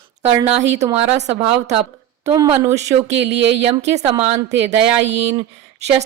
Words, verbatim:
करना ही तुम्हारा स्वभाव था। तुम मनुष्यों के लिए यम के समान थे, दयाहीन,